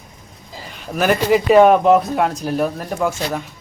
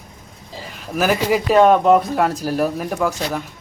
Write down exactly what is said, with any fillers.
നിനക്ക് കിട്ടിയ ബോക്സ് കാണിച്ചില്ലല്ലോ, നിൻ്റെ ബോക്സ് ഏതാ?